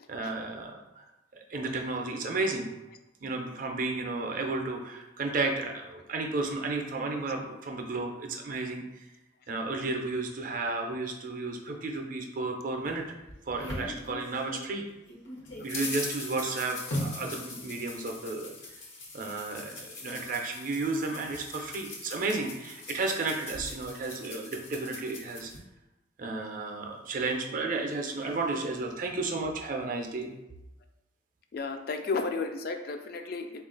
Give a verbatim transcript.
uh, in the technology. It's amazing, you know, from being, you know, able to contact uh, any person, any from anywhere from the globe. It's amazing. You know, earlier we used to have we used to use fifty rupees per, per minute for international calling. Now it's free. If you just use WhatsApp, uh, other mediums of the uh, you know, interaction, you use them and it's for free. It's amazing. It has connected us. You know, it has uh, de- definitely it has uh, challenged, but it has, you know, advantage as well. Thank you so much. Have a nice day. Yeah, thank you for your insight. Definitely, it